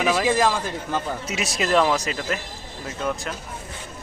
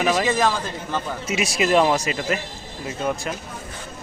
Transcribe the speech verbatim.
তিরিশ কেজি আম আছে এটাতে, দেখতে পাচ্ছেন।